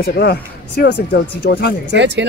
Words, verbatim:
食啦，燒肉食就自助餐形式。幾多錢啊？